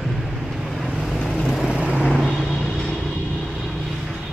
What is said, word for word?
(no speech)